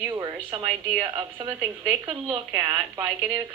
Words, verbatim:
viewers some idea of some of the things they could look at by getting a